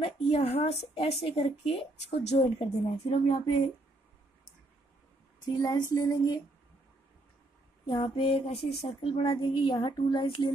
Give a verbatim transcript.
मैं यहाँ से ऐसे करके इसको ज्वाइन कर देना है। फिर हम यहाँ पे थ्री लाइन्स ले लेंगे, यहाँ पे एक ऐसे सर्कल बना देंगे, यहाँ टू लाइन्स ले